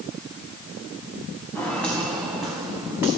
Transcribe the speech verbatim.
(no speech)